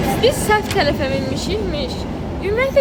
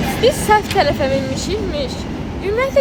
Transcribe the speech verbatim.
Biz səhv tərəfə minmişikmiş. Ümumiyyətlə